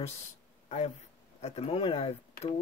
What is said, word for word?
I have, at the moment, I have three.